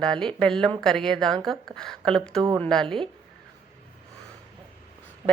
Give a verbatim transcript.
ఉండాలి. బెల్లం కరిగేదాకా కలుపుతూ ఉండాలి.